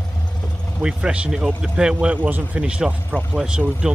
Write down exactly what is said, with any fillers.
we freshened it up. The paintwork wasn't finished off properly, so we've done